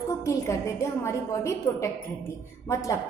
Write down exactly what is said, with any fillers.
को किल कर देते हैं, हमारी बॉडी प्रोटेक्ट रहती है। मतलब